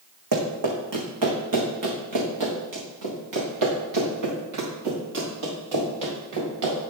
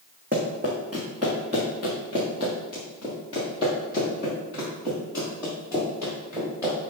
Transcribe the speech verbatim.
(no speech)